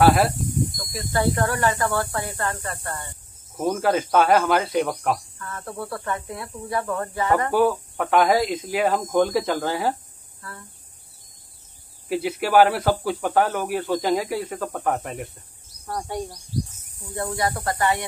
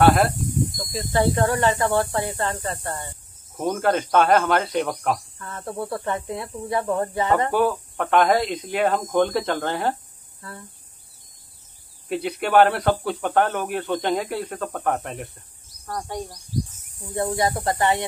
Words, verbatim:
है तो फिर सही करो, लड़का बहुत परेशान करता है। खून का रिश्ता है हमारे सेवक का। हाँ तो वो तो करते हैं पूजा बहुत ज्यादा, सबको पता है, इसलिए हम खोल के चल रहे हैं। हाँ कि जिसके बारे में सब कुछ पता है, लोग ये सोचेंगे कि इसे तो पता है पहले से। हाँ सही बात, पूजा वूजा तो पता ही है।